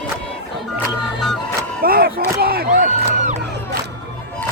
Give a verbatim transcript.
มาขอบ้าน